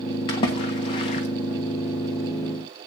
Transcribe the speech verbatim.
(no speech)